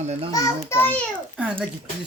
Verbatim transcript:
来让你们光那就地